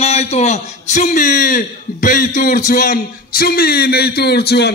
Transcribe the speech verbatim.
ai to chumi beitur chuan chumi neitur chuan